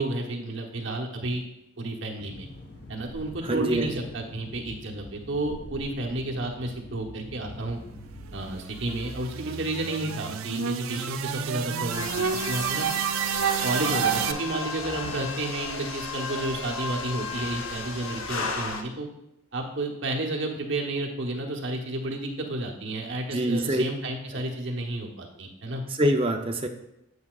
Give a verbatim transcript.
लोग हैं फिर मतलब फिलहाल अभी पूरी फैमिली में, है ना? तो उनको हाँ छोड़ जी, भी हाँ नहीं जी। सकता कहीं पे एक जगह पे, तो पूरी फैमिली के साथ मैं शिफ्ट होकर के आता हूँ अ, सिटी में और उसके पीछे रीज़न यही था कि एजुकेशन की सबसे ज़्यादा प्रॉब्लम थी क्योंकि यहाँ पे ना कॉलेज होता था क्योंकि मान लीजिए अगर हम रहते हैं कल कल को जो शादी-वादी होती है, इत्यादि जब लड़के-लड़की होंगे तो आप पहले से अगर प्रिपेयर नहीं रखोगे ना तो सारी चीज़ें बड़ी दिक्कत हो जाती हैं। एट जी, अ, सही सेम टाइम पे सारी चीज़ें नहीं हो पाती, है ना? सही बात है, सही